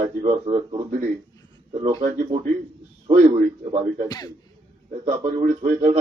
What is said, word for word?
आजीबाग करून दिली तर लोकांची मोठी सोय होईल भाविकांची. तर आपण एवढी सोय करणार